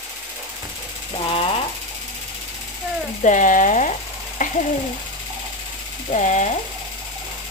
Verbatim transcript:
Đá. Đá. Đá.